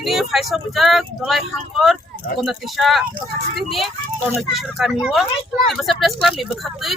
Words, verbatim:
Ni Faisal Bujak, Dolai Hangkor, Gondatisa, Bakatini, Torno Kishur Kamiwo, di Masa Press Club ni Bakati,